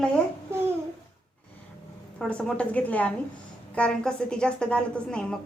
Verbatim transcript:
थोडंसं मोठंच घेतलंय आम्ही, कारण कसं ती जास्त घालतच नाही, मग